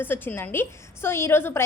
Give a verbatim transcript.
వచ్చిందండి. సో ఈరోజు